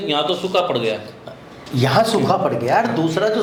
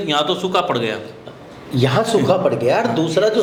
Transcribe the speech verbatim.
यहाँ तो सूखा पड़ गया, यहाँ सूखा पड़ गया और दूसरा जो